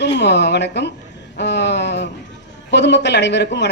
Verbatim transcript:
வணக்கம். பொதுமக்கள் அனைவருக்கும்